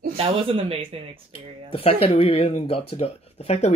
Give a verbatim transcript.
That was an amazing experience. The fact that we even got to go, the fact that we